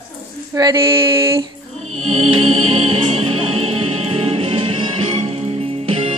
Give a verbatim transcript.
Ready?